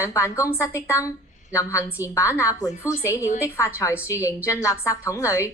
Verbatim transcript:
上辦公室的燈，臨行前把那盆枯死了的發財樹扔進垃圾桶裏。